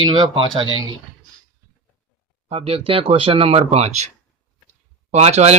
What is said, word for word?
तीन व पाँच आ जाएंगी। अब देखते हैं क्वेश्चन नंबर पाँच। पाँच वाले